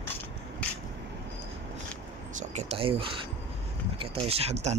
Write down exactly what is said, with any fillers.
So, akit tayo. Akit tayo sa hagdan.